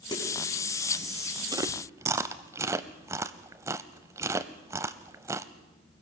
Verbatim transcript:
(no speech)